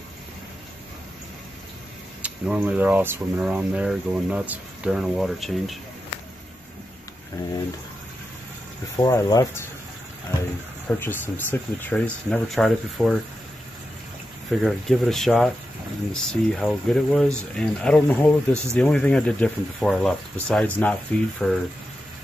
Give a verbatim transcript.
Normally they're all swimming around there, going nuts during a water change. And before I left, I purchased some cichlid trace. Never tried it before. Figured I'd give it a shot and see how good it was. And I don't know, this is the only thing I did different before I left, besides not feed for